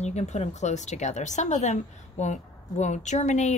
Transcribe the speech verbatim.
You can put them close together. Some of them won't won't germinate